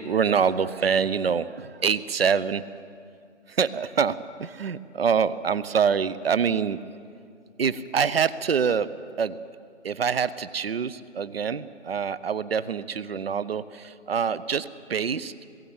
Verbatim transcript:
Ronaldo fan, you know, eight seven. Oh, I'm sorry. I mean, if I had to, uh, if I had to choose again, uh, I would definitely choose Ronaldo, uh, just based